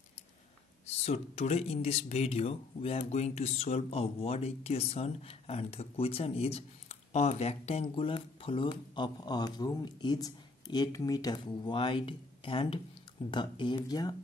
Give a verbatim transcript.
So today in this video we are going to solve a word equation, and the question is a rectangular floor of a room is eight meter wide and the area